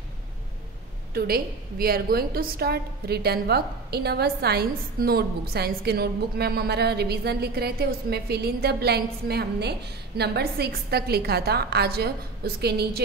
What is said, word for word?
Today we are going to start written work in our science notebook. Science के notebook में हम हमारा revision लिख रहे थे, उसमें फिल इन द ब्लैंक्स में हमने नंबर सिक्स तक लिखा था. आज उसके नीचे